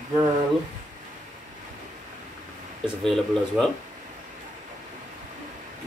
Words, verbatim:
Girl is available as well.